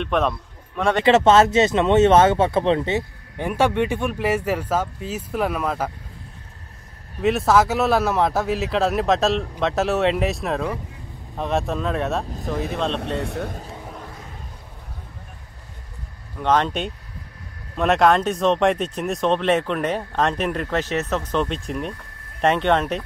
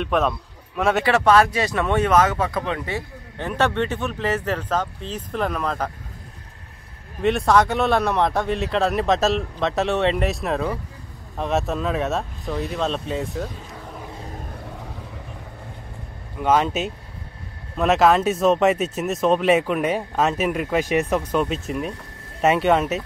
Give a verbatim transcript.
వెళ్ళిపోదాం. మనం ఇక్కడ పార్క్ చేసినాము ఈ వాగు పక్క పొంటి. ఎంత బ్యూటిఫుల్ ప్లేస్ తెలుసా, పీస్ఫుల్ అన్నమాట. వీళ్ళు సాకలోళ్ళు అన్నమాట. వీళ్ళు ఇక్కడ అన్ని బట్టలు బట్టలు ఎండేసినారు. అతను ఉన్నాడు కదా, సో ఇది వాళ్ళ ప్లేస్. ఇంకా ఆంటీ మనకు ఆంటీ సోప్ అయితే ఇచ్చింది. సోప్ లేకుండే ఆంటీని రిక్వెస్ట్ చేస్తే ఒక సోప్ ఇచ్చింది. Thank you aunty.